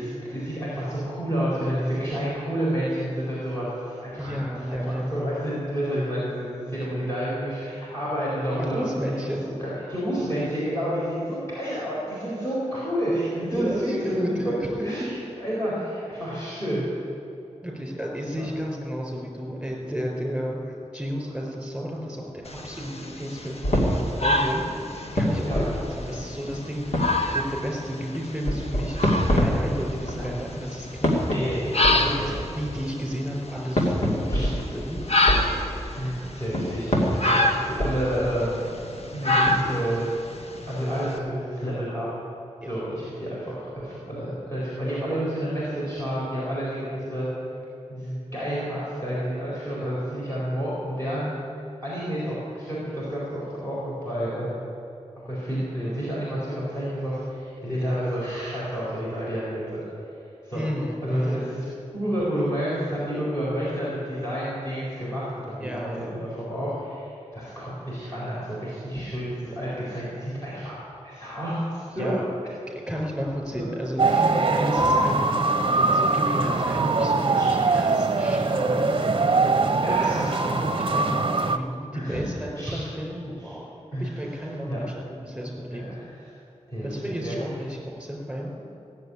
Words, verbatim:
Es es sieht einfach so cool aus, wenn da diese kleinen Kohlemännchen sind und so was. Das ist einfach Ja, das ist einfach ja. so, weißt du, du weißt, was ich meine, diese Zeremonie da irgendwie arbeiten und auch so Bluesmännchen. so geil Bluesmännchen, genau, die sehen so geil aus, die sind so cool, die sind so Ja, süß, die sind so stimmt, wirklich einfach einfach schön. wirklich. Äh, eh, sehe ich ganz genauso wie du. Ey, der der Gios Reise des Sword ist auch der absolute Lieblingsfilm von von Daniel. Kann ich immer also, das ist so das Ding, der der beste Ghibli-Film ist für mich kein eindeutiges Rennen. Also, das ist genau der. Also, jetzt die, die ich gesehen habe, alle super. Mhm. Sehr wichtig. Die alle, äh, 'ne gewisse also alles 'n gewisses Level haben. Ja. So, ich finde die einfach einfach, äh, relativ weil die haben alle irgendwie so 'ne Message haben, die haben alle 'ne gewisse diesen geilen Artstyle, die sehen alle schön aus. Also, das finde ich an mo modernen Animes auch stört mich das ganz oft auch und bei, äh auch bei Filmen, bei jegliche Animation oder Zeichnung so was, die sehen teilweise so scheiße aus, wenn die drei D animiert sind. So, Mhm, also so mhm. dieses pure, wo du merkst, das haben die irgendwie am Rechner mit Design-Dings gemacht und Ja. Animation ist ja in irgendeiner Form auch. Das kommt nicht ran an so richtig schön dieses alte gezeichnet. Das sieht einfach es haut Ja, so äh, k kann ich nachvollziehen. Also, das ist einfach also, Ghibli hat einfach so diese krassen Schnitte. Äh, das ist so unglaublich. Wie wie gut die Bassline ist am Ende. Habe ich bei keinem Ja. anderen Studio bisher so gelegt. Ne, Das finde ich jetzt ja. schon, den ich auch sehr feiere.